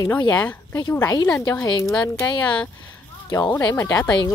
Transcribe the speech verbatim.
Hiền nói dạ, cái chú đẩy lên cho Hiền lên cái uh, chỗ để mà trả tiền.